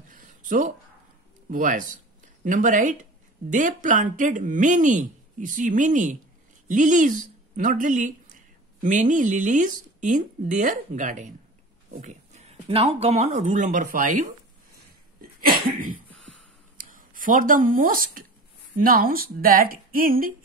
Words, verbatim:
So, was. Number eight, they planted many, you see many lilies, not lily, many lilies in their garden. Okay. Now come on, rule number five. For the most nouns that end